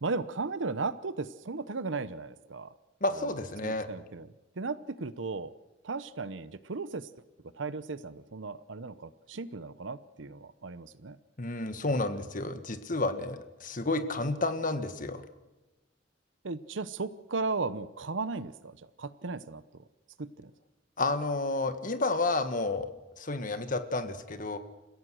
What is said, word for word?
まあでも考えたら納豆ってそんな高くないじゃないですか。まあそうですね。ってなってくると、確かに、じゃプロセスとか大量生産がそんなあれなのか、シンプルなのかなっていうのがありますよね。うん、そうなんですよ。実はね、すごい簡単なんですよ。え、じゃあそっからはもう買わないんですか？じゃあ買ってないですか？納豆作ってるんですか？あのー今はもうそういうのやめちゃったんですけど、